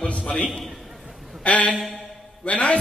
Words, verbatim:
money. And when I